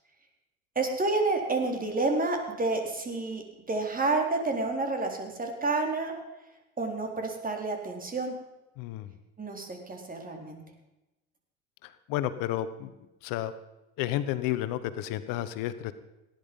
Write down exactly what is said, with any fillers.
Estoy en el en el dilema de si dejar de tener una relación cercana o no prestarle atención. Mm. No sé qué hacer realmente. Bueno, pero, mm, o sea, es entendible, ¿no? Que te sientas así de estres